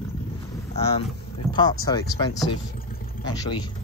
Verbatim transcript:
Um, with parts so expensive, actually